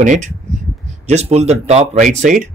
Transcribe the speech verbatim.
on it. Just pull the top right side